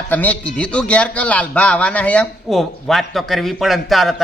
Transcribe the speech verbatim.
તમે કીધી તું ઘેર કે લાલભા આવવાના હે એમ? ઓ વાત તો કરવી પડે ને તારે